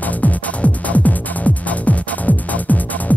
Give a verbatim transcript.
(no speech)